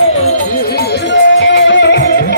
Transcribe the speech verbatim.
(no speech)